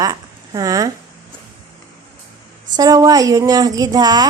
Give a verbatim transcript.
Ha? Salawa, yun nga, gid ha?